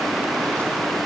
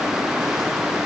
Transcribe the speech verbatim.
(no speech)